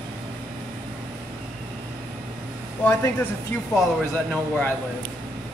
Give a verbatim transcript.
Well, I think there's a few followers that know where I live.